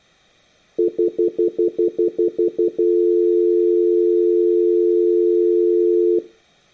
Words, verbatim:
(no speech)